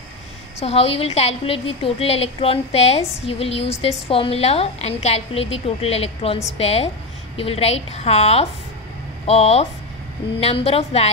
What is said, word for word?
So how you will calculate the total electron pairs? You will use this formula and calculate the total electrons pair. You will write half of number of values